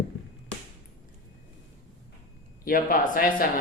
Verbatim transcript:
Ya Pak, saya sangat